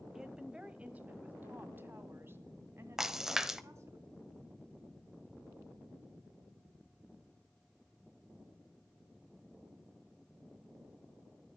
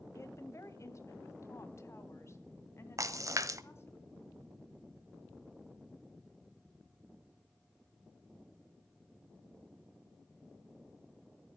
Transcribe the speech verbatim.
He had been very intimate with Claude Towers and had become his customer.